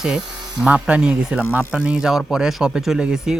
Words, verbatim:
মাপটা নিয়ে গেছিলাম। মাপটা নিয়ে যাওয়ার পরে শপে চলে গেছি।